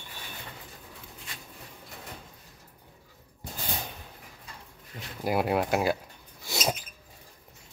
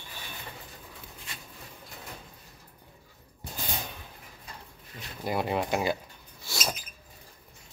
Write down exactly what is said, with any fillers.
Ada yang mau makan nggak?